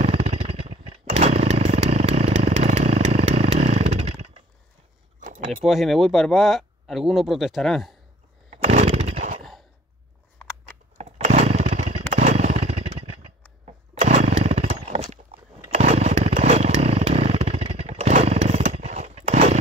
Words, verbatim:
Después, si me voy para el bar, algunos protestarán.